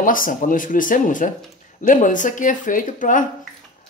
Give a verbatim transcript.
maçã, para não escurecer muito, né? Lembrando, isso aqui é feito para